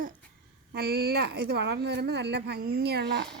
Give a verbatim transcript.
നല്ല ഇത് വളർന്നു വരുമ്പോൾ നല്ല ഭംഗിയുള്ള